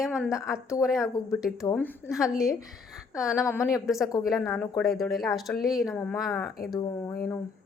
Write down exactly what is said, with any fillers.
ಒಂದು ಹತ್ತುವರೆ ಆಗೋಗ್ಬಿಟ್ಟಿತ್ತು. ಅಲ್ಲಿ ನಮ್ಮ ಅಮ್ಮನೂ ಎಬ್ಬಿಸೋಕೆ ಹೋಗಿಲ್ಲ, ನಾನು ಕೂಡ ಎದ್ದೋಳಿಲ್ಲ. ಅಷ್ಟರಲ್ಲಿ ನಮ್ಮಮ್ಮ ಇದು ಏನು